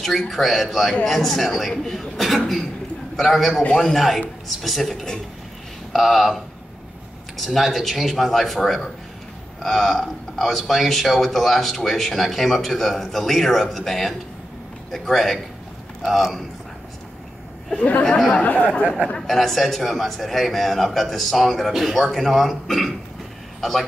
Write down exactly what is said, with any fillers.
street cred like yeah. instantly. But I remember one night specifically. Uh, it's a night that changed my life forever. Uh, I was playing a show with The Last Wish, and I came up to the the leader of the band, Greg. Um, and, uh, and I said to him, I said, "Hey man, I've got this song that I've been working on. I'd like